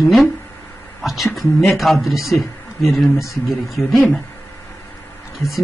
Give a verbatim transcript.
açık net adresi verilmesi gerekiyor değil mi? Kesin